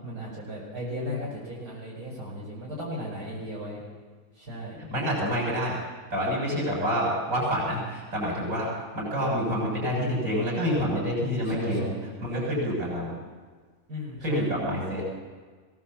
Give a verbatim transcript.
มันอาจจะแบบไอเดียแรกอาจจะเจ๊งไอเดียสองจริงๆมันก็ต้องมีหลายๆไอเดียไว้ใช่มันอาจจะไม่ก็ได้แต่ว่านี่ไม่ใช่แบบว่าวาดฝันนะแต่หมายถึงว่ามันก็มีความเป็นไปได้ที่จะเจ๊งแล้วก็มีความเป็นไปได้ที่จะไม่เจ๊งมันก็ขึ้นอยู่กับเราขึ้นอยู่กับ mindset